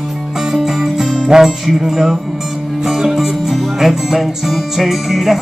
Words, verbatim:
Want you to know that man can take it out.